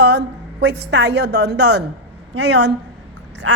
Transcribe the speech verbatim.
Which tayo doon doon. Ngayon,